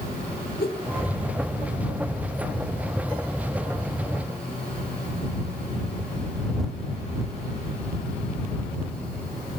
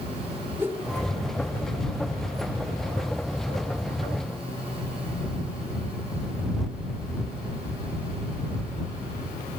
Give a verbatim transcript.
(no speech)